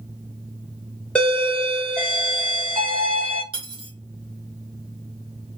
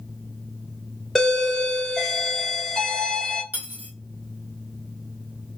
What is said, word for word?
(no speech)